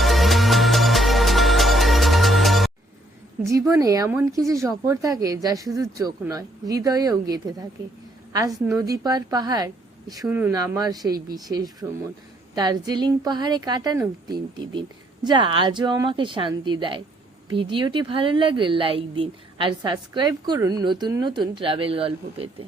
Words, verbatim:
জীবনে এমন কিছু সফর থাকে যা শুধু চোখ নয়, হৃদয়েও গেঁথে থাকে। আজ নদী পার পাহাড়, শুনুন আমার সেই বিশেষ ভ্রমণ। দার্জিলিং পাহাড়ে কাটানো তিনটি দিন, যা আজও আমাকে শান্তি দেয়। ভিডিওটি ভালো লাগলে লাইক দিন আর সাবস্ক্রাইব করুন নতুন নতুন ট্রাভেল গল্প পেতে।